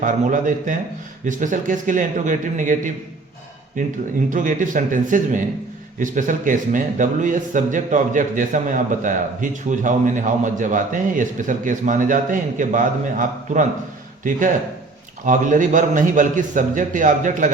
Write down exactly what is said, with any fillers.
Formula देखते हैं। Special case के लिए इंट्रोगेटिव नेगेटिव इंट्रोगेटिव सेंटेंसेज में स्पेशल केस में डब्ल्यू एस सब्जेक्ट ऑब्जेक्ट जैसा मैं आप बताया भी छू झाओ मैंने हाउ मत जब आते हैं ये स्पेशल केस माने जाते हैं। इनके बाद में आप तुरंत ठीक है ऑक्सिलरी वर्ब नहीं बल्कि सब्जेक्ट या ऑब्जेक्ट लगा